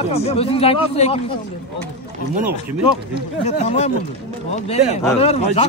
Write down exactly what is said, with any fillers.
O'zingiz aytsangiz ekin. Buni kim? Yo'q, men tanlayman buni. Hozir bering.